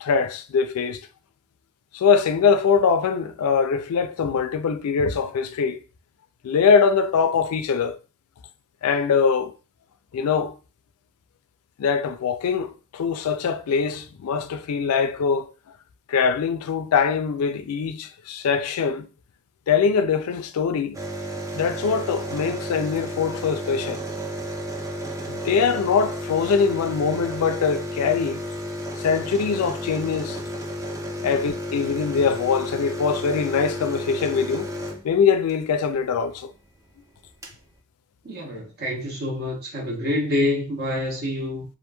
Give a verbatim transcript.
threats they faced. So, a single fort often uh, reflects the multiple periods of history layered on the top of each other. And, uh, you know, that walking through such a place must feel like uh, traveling through time with each section telling a different story. That's what makes the Indian fort so special. They are not frozen in one moment but uh, carry centuries of changes every- within their walls. And it was very nice conversation with you. Maybe that we will catch up later also. Yeah, thank you so much. Have a great day. Bye. See you.